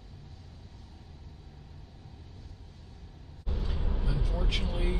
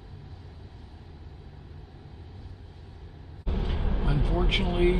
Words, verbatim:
Unfortunately,